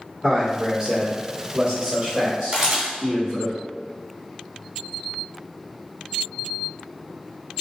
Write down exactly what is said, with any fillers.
Hi, Graham said, less than such facts, even for the